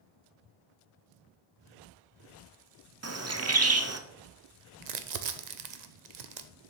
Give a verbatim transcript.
(no speech)